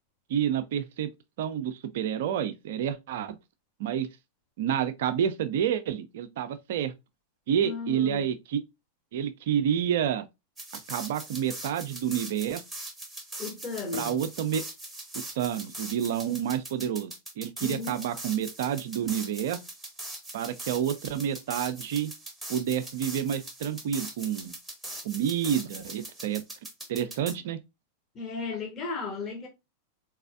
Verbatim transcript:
que na percepção dos super-heróis era errado, mas na cabeça dele ele estava certo. E ele, Ah, aí, que, ele queria acabar com metade do universo o para Thanos. outra me... o Thanos, o vilão mais poderoso. Ele queria Uhum. acabar com metade do universo para que a outra metade pudesse viver mais tranquilo, com comida, etcétera. Interessante, né? É, legal, legal.